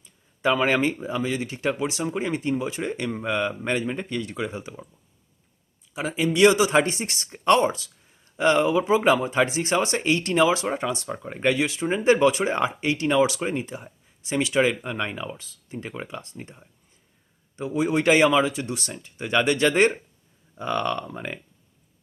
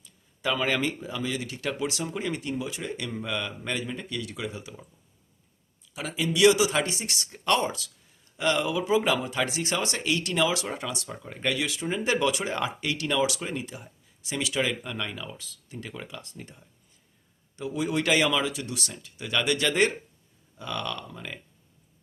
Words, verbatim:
তার মানে আমি আমি যদি ঠিকঠাক পরিশ্রম করি আমি তিন বছরে এম ম্যানেজমেন্টে পিএইচডি করে ফেলতে পারবো। কারণ এমবিএও তো thirty six hours over programme, thirty six আওয়ার্সে eighteen hours ওরা ট্রান্সফার করে। গ্র্যাজুয়েট স্টুডেন্টদের বছরে আট এইটিন আওয়ার্স করে নিতে হয়, সেমিস্টারে নাইন আওয়ার্স, তিনটে করে ক্লাস নিতে হয়। তো ওই ওইটাই আমার হচ্ছে দুঃসেন্ট। তো যাদের যাদের মানে